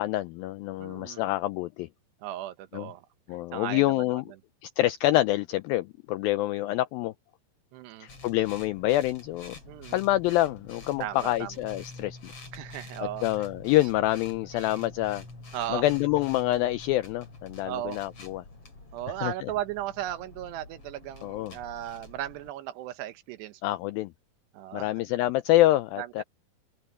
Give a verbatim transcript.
Kanan 'no, ng mas Mm. nakakabuti. Oo, 'No? totoo. Oo, 'wag Sang-ayon naman ako yung dun. stress ka na dahil siyempre problema mo yung anak mo. Mm. Problema mo yung bayarin, so Mm. kalmado lang, 'wag kang Tama, magpakait tama. sa stress mo. At, Oo. ah, yun maraming salamat sa Oo. maganda mong mga nai-share 'no, ang dami kong Oo. nakukuha. Oo, ah, natuwa din ako sa kwentuhan natin talagang, Oo. ah, marami rin akong nakuha sa experience mo. Ako din. Oo. Maraming salamat sa'yo at, Maraming ah sa